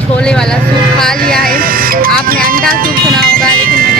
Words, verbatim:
छोले वाला सूप खा लिया है। आपने अंडा सूप सुना होगा, लेकिन मैंने